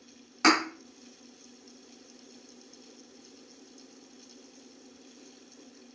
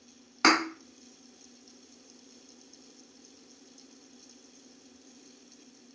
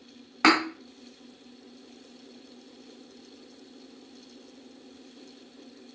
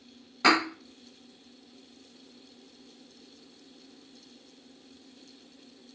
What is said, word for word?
(no speech)